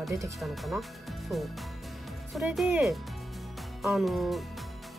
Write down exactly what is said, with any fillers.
出てきたのかな。そうそれであの